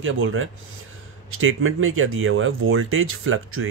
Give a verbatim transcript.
क्या बोल रहा है स्टेटमेंट में, क्या दिया हुआ है, वोल्टेज फ्लक्चुएट